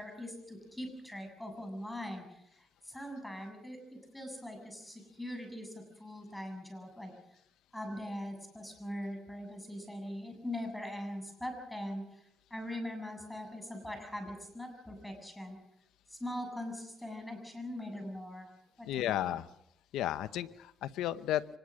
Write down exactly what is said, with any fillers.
is to keep track of online. Sometimes it, it feels like a security is a full-time job, like updates, password, privacy setting, it never ends. But then I remind myself it's about habits, not perfection. Small, consistent action matter more. What do you think? Yeah, yeah. I think I feel that